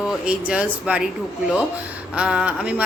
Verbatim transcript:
তো এই জাস্ট বাড়ি ঢুকলো। আমি